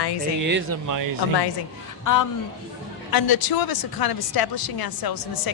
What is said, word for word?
Amazing. He is amazing. Amazing. Um, and the two of us are kind of establishing ourselves in the second